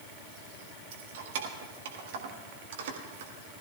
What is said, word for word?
(no speech)